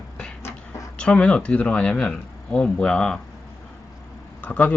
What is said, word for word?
처음에는 어떻게 들어가냐면 어 뭐야 각각의